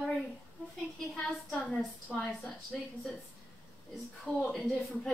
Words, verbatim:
Sorry, I think he has done this twice actually, because it's it's caught in different places.